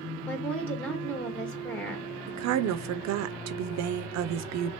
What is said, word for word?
My boy did not know of his prayer. The cardinal forgot to be vain of his beauty.